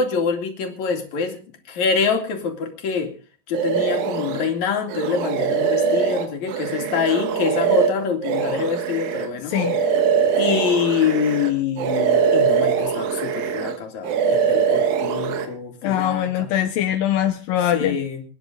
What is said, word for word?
Yo volví tiempo después, creo que fue porque yo tenía como un reinado, entonces le mandaron un vestido, no sé qué, que eso está ahí, que esa es otra reutilizar el vestido, pero bueno. Sí. Y, y no, marica, estaba súper flaca, o sea, el pelo cortico, Ah, bueno, flaca. entonces sí es lo más probable. Sí.